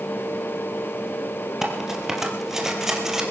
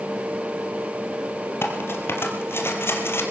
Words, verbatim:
(no speech)